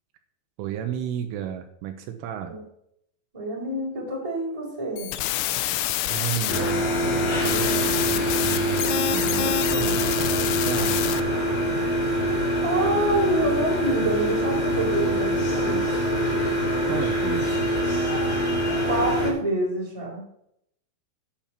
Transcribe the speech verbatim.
Oi, amiga, como é que você tá? Oi, amiga, eu tô bem, e você? Ai, amiga, eu tô assistindo Friends. Ai, eu não vi ainda, sabe que eu vejo bastante? Quantas? Quatro vezes já.